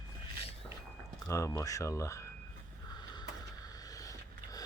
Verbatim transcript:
Ha maşallah.